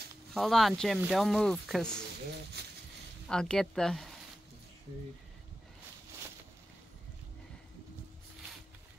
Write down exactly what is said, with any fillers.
Hold on, Jim. Don't move, because I'll get the...